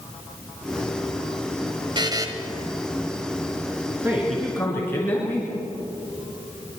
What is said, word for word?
Hey, did you come to kidnap me?